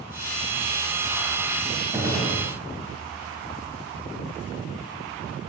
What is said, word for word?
(no speech)